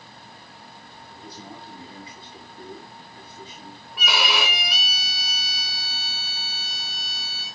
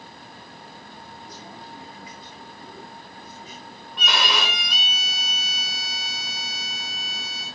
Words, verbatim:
is not in the interest of good, efficient